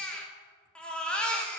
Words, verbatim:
(no speech)